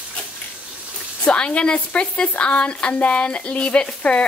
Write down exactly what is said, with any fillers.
So I'm gonna spritz this on and then leave it for